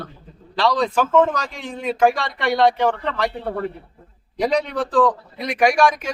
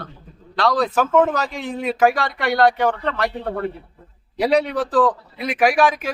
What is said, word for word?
ನಾವು ಸಂಪೂರ್ಣವಾಗಿ ಇಲ್ಲಿ ಕೈಗಾರಿಕಾ ಇಲಾಖೆಯವರ ಹತ್ರ ಮಾಹಿತಿ ತಗೊಂಡಿದ್ದೀವಿ. ಎಲ್ಲೆಲ್ಲಿ ಇವತ್ತು ಇಲ್ಲಿ ಕೈಗಾರಿಕೆ